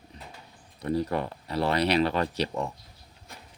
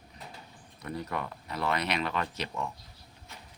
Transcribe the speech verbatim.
ตัวนี้ก็รอให้แห้งแล้วก็เก็บออก